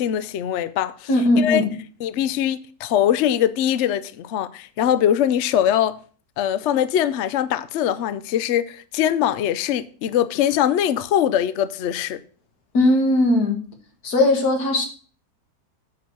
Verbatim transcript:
性的行为吧，嗯因为嗯嗯你必须头是一个低着的情况，然后比如说你手要呃放在键盘上打字的话，你其实肩膀也是一个偏向内扣的一个姿势。嗯，所以说它是。